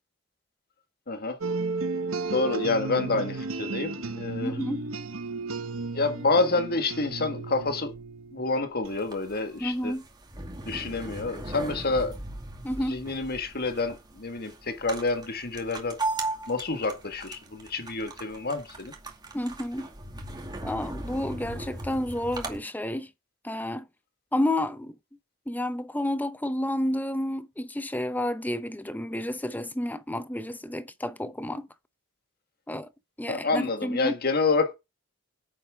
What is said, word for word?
Hı hı. Doğru, yani ben de aynı fikirdeyim. Hı Ee, hı. ya bazen de işte insan kafası bulanık oluyor, böyle Hı işte hı. düşünemiyor. Sen mesela Hı hı. zihnini meşgul eden, ne bileyim, tekrarlayan düşüncelerden nasıl uzaklaşıyorsun? Bunun için bir yöntemin var mı senin? Hı hı. Ya, bu gerçekten zor bir şey. Eee, ama yani bu konuda kullandığım iki şey var diyebilirim. Birisi resim yapmak, birisi de kitap okumak. Eee, ya Ha, en anladım. Yani azından genel olarak